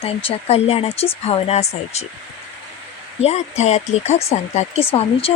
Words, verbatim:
भक्तांच्या कल्याणाचीच भावना असायची. या अध्यायात लेखक सांगतात की स्वामींच्या